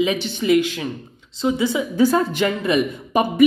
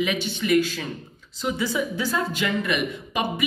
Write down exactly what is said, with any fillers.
legislation. So this are, these are general public